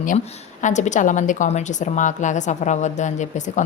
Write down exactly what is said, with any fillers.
And చెప్పి చాలామంది comment చేశారు మాకు లాగా సఫర్ అవ్వద్దు అని చెప్పేసి.